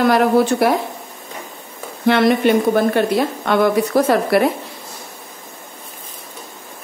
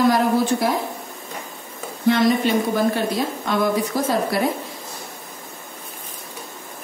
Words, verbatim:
हमारा हो चुका है। यहाँ हमने फ्लेम को बंद कर दिया। अब आप इसको सर्व करें।